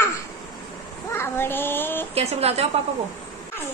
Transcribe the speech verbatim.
कैसे बुलाते हो पापा को?